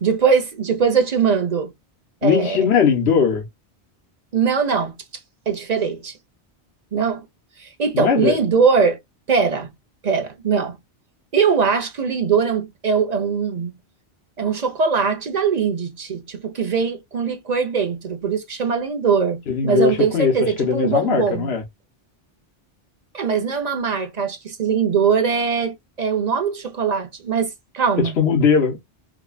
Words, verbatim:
Depois, depois eu te mando. Vixe, não É, é Lindor? não, não, é diferente. Não. Então, Nada? Lindor, pera, pera, não. Eu acho que o Lindor é um, é, um, é um é um chocolate da Lindt, tipo, que vem com licor dentro, por isso que chama Lindor. Que Mas Lindor, eu acho não que eu tenho conheço. certeza, é Acho que é da tipo um mesma marca, não bombom. é? É, mas não é uma marca, acho que esse Lindor é, é o nome do chocolate. Mas É calma, tipo modelo.